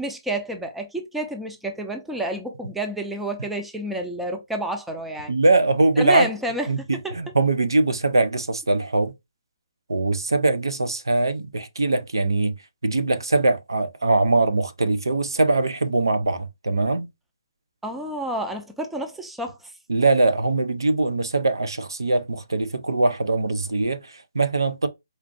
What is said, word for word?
مش كاتبة، أكيد كاتب مش كاتبة، انتوا اللي قلبكم بجد اللي هو كده يشيل من الركاب عشرة يعني. لا هو تمام بالعكس، تمام. انت هم بيجيبوا سبع قصص للحب، والسبع قصص هاي بحكي لك يعني بجيب لك سبع أع- أعمار مختلفة، والسبعة بيحبوا مع بعض. تمام. اه انا افتكرته نفس الشخص. لا لا هم بيجيبوا إنه سبع شخصيات مختلفة، كل واحد عمر صغير. مثلا طفل